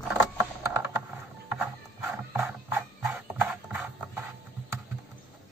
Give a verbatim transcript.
(no speech)